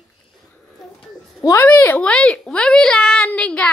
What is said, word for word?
Where we where where we landing, guys?